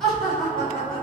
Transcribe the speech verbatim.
(no speech)